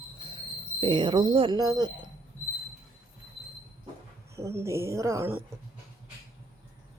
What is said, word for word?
വേറൊന്നും അല്ലാതെ നീറാണ്.